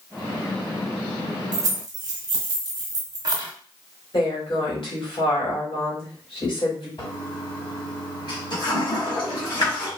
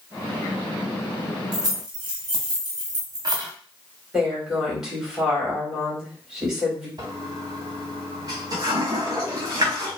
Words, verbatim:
They are going too far, Armand, she said.